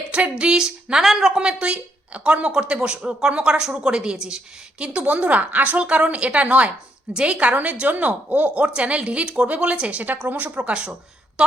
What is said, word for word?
পেট্রের dish নানান রকমের তুই কর্ম করতে বস কর্ম করা শুরু করে দিয়েছিস। কিন্তু বন্ধুরা আসল কারণ এটা নয়, যেই কারণের জন্য ও ওর চ্যানেল ডিলিট করবে বলেছে সেটা ক্রমশ প্রকাশ্য।